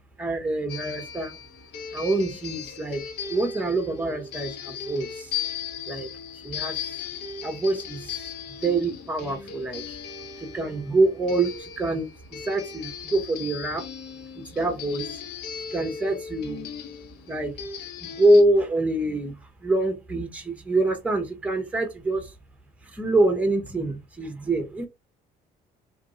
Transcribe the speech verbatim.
Ar- uh, Rasta. Her own, she's like, one thing I love about Rasta is her voice. Like, she has, her voice is very powerful. Like, she can go all, she can decide to go for the rap with that voice. She can decide to like go on a long pitch. You understand? She can decide to just flow on anything. She's there. If